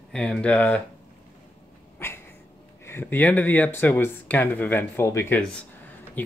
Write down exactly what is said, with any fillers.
And uh, the end of the episode was kind of eventful because you